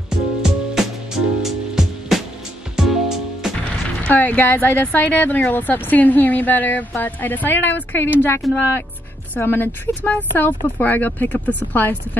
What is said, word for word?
Alright guys, I decided, let me roll this up so you can hear me better, but I decided I was craving Jack in the Box, so I'm gonna treat myself before I go pick up the supplies to finish.